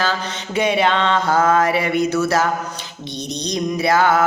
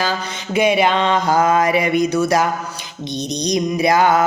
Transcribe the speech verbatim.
ഗരാഹാരവിദുത ഗിരീന്ദ്രാ